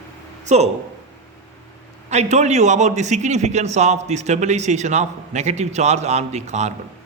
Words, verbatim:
So, I told you about the significance of the stabilization of negative charge on the carbon.